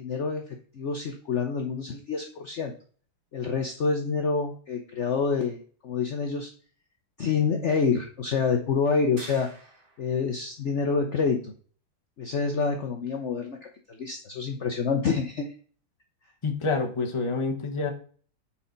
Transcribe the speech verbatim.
dinero efectivo circulando en el mundo es el diez por ciento. El resto es dinero eh, creado de, como dicen ellos, thin air, o sea, de puro aire, o sea, eh, es dinero de crédito. Esa es la economía moderna capitalista, eso es impresionante. Y claro, pues obviamente ya